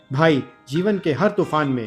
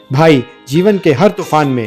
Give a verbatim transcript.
भाई, जीवन के हर तूफान में